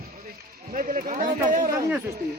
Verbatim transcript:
Métele, campeón.